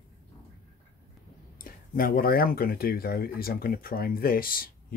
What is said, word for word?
Now what I am going to do though is I'm going to prime this